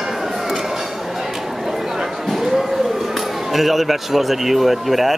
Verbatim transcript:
And there's other vegetables that you would you would add?